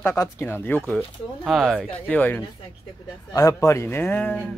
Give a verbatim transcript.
高槻なんでよく、はい、来てはいるんです。あ、やっぱりね。